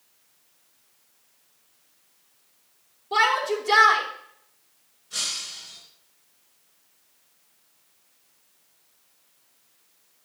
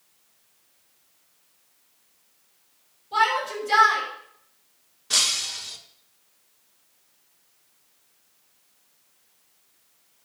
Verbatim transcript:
Why won't you die?